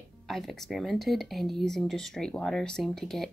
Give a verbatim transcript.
I've experimented and using just straight water seemed to get